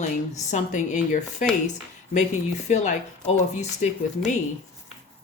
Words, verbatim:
something in your face, making you feel like, oh, if you stick with me,